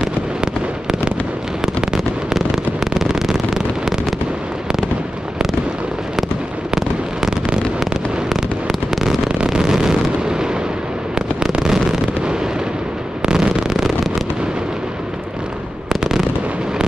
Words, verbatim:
(no speech)